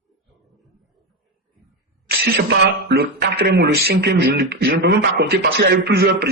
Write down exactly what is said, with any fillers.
Si c'est pas le quatrième ou le cinquième, je ne, je ne peux même pas compter parce qu'il y a eu plusieurs présidents.